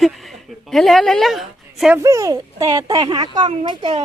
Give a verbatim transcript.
เร็วเร็วเร็วเซลฟี่แต่แต่หากล้องไม่เจอ